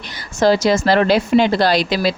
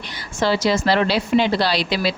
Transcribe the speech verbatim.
Serve చేస్తున్నారు. డెఫినెట్గా అయితే మీరు